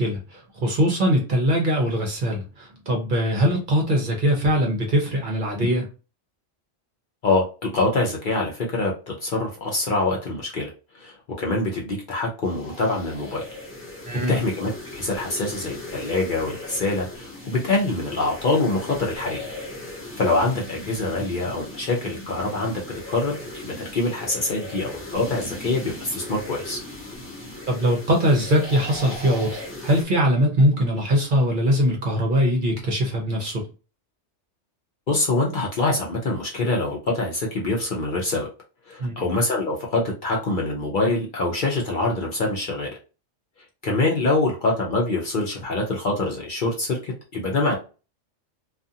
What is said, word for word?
كده، خصوصًا التلاجة أو الغسالة. طب هل القواطع الذكية فعلًا بتفرق عن العادية؟ آه، القواطع الذكية على فكرة بتتصرف أسرع وقت المشكلة، وكمان بتديك تحكم ومتابعة من الموبايل، إمم. وبتحمي كمان الأجهزة الحساسة زي التلاجة والغسالة، وبتقلل من الأعطال ومخاطر الحريق. فلو عندك أجهزة غالية أو مشاكل الكهرباء عندك بتتكرر، يبقى تركيب الحساسات دي أو القواطع الذكية بيبقى استثمار كويس. طب لو القطع الذكي حصل فيه عطل، هل في علامات ممكن ألاحظها والّا لازم الكهربائي ييجي يكتشفها بنفسه؟ بص، هو أنت هتلاحظ عامة المشكلة لو القطع الذكي بيفصل من غير سبب، إمم. أو مثلا لو فقدت التحكم من الموبايل أو شاشة العرض نفسها مش شغالة. كمان لو القطع ما بيفصلش في حالات الخطر زي الشورت سيركت، يبقى ده معناه